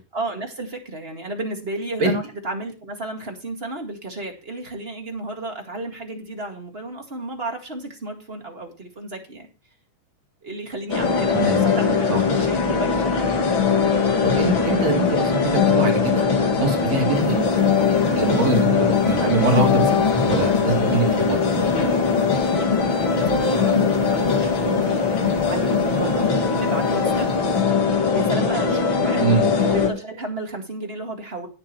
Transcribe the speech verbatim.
آه، نفس الفكرة، يعني أنا بالنسبة لي أنا بنتي. واحدة اتعاملت مثلًا خمسين سَنة بالكاشات، إيه اللي يخلّيني آجي النهارده أتعلّم حاجة جديدة على الموبايل وأنا أصلًا ما باعرفش أمسك smart phone أو أو تليفون ذكي يعني، إيه اللي يخلّيني أعمل كده؟ ما أنا باستخدم كاشات الموبايل كتير. طب إم إمتى أنتِ أصلًا كده بتاخدي واحدة جديدة تثقي فيها جدًا لدرجة إنِّك تتعلمي مرّة واحدة بس والّا بتاخد منِّك فترة؟ أتعلم step by step. يا سلام بقى لو الشخص معاك إمم. بيفضل شايل هَم الخمسين جنيه اللي هو بيحو